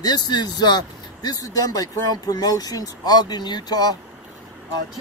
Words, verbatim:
This is uh, this is done by Crown Promotions, Ogden, Utah. Uh,